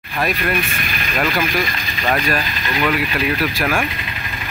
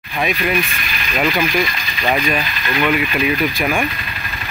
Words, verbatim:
Hi friends, welcome to రాజా ఒంగోలు గిత్తలు YouTube channel.